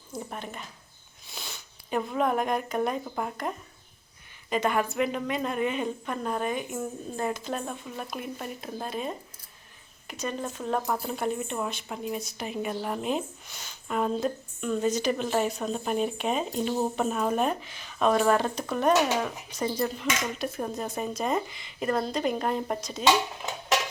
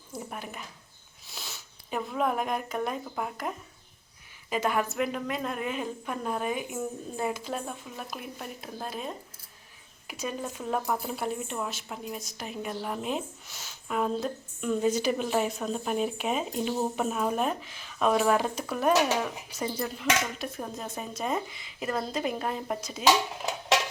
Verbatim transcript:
இங்கே பாருங்கள் எவ்வளோ அழகாக இருக்குல்ல. இப்போ பார்க்க நேற்று ஹஸ்பண்டுமே நிறைய ஹெல்ப் பண்ணார். இந்த இடத்துலலாம் ஃபுல்லாக க்ளீன் பண்ணிகிட்டு இருந்தார். கிச்சனில் ஃபுல்லாக பாத்திரம் கழுவிட்டு வாஷ் பண்ணி வச்சுட்டேன். இங்கே எல்லாமே நான் வந்து வெஜிடபிள் ரைஸ் வந்து பண்ணியிருக்கேன். இன்னும் ஓப்பன் ஆகலை. அவர் வர்றதுக்குள்ளே செஞ்சிடணும்னு சொல்லிட்டு கொஞ்சம் செஞ்சேன். இது வந்து வெங்காயம் பச்சடி.